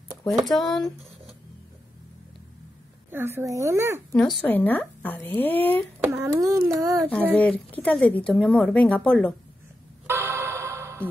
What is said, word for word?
Well done. No suena. ¿No suena? A ver. Mami, no. A ver, quita el dedito, mi amor. Venga, ponlo.